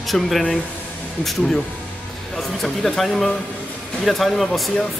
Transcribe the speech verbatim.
Schwimmtraining im Studio. Also wie gesagt, jeder Teilnehmer, jeder Teilnehmer war sehr